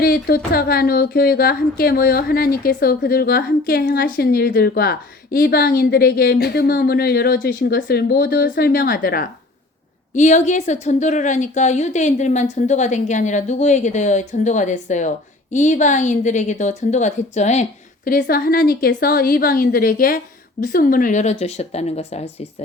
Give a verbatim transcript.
그들이 도착한 후 교회가 함께 모여 하나님께서 그들과 함께 행하신 일들과 이방인들에게 믿음의 문을 열어주신 것을 모두 설명하더라. 이 여기에서 전도를 하니까 유대인들만 전도가 된 게 아니라 누구에게도 전도가 됐어요. 이방인들에게도 전도가 됐죠. 그래서 하나님께서 이방인들에게 무슨 문을 열어주셨다는 것을 알 수 있어요.